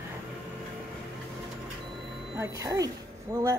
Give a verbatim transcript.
Okay, well that